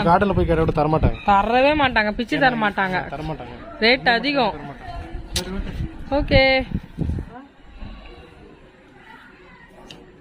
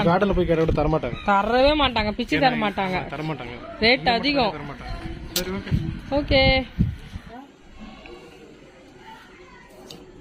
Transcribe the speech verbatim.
காட்டுல போய் கரை தர மாட்டாங்க, தரவே மாட்டாங்க, பிச்சு தர மாட்டாங்க, தர மாட்டாங்க, ரேட் அதிகம். ஓகே.